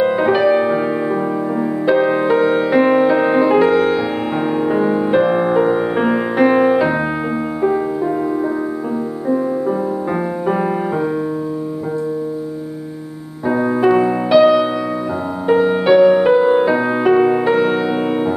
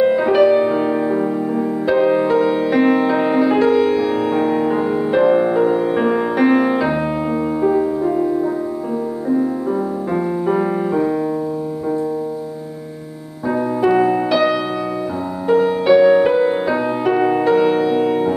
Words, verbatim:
(no speech)